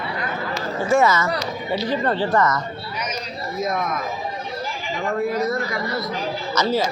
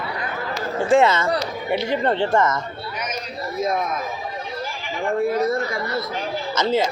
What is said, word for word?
పెద్దయా ఎట్లా చెప్పినావు జత నలభై ఏడు వేలు కమిషన్ అన్నీ